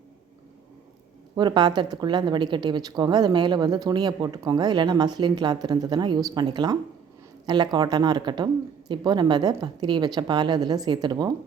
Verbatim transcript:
ஒரு பாத்திரத்துக்குள்ளே அந்த வடிகட்டியை வச்சுக்கோங்க. அது மேலே வந்து துணியை போட்டுக்கோங்க. இல்லைனா மஸ்லின் கிளாத் இருந்ததுன்னா யூஸ் பண்ணிக்கலாம். நல்லா காட்டனாக இருக்கட்டும். இப்போது நம்ம அதை திரி வச்ச பால் அதில் சேர்த்துடுவோம்.